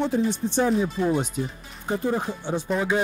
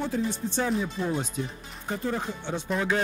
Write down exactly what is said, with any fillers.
Предусмотрены специальные полости, в которых располагаются